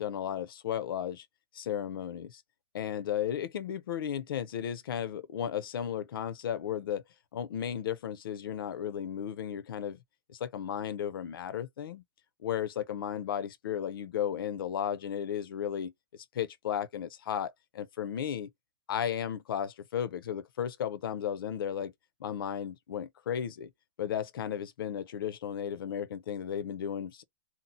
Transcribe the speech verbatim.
done a lot of sweat lodge ceremonies, and, uh, it it can be pretty intense. It is kind of one a similar concept where the o main difference is you're not really moving, you're kind of it's like a mind over matter thing, where it's like a mind, body, spirit, like, you go in the lodge and it is really it's pitch black and it's hot, and for me, I am claustrophobic, so the first couple times I was in there, like, my mind went crazy, but that's kind of it's been a traditional Native American thing that they've been doing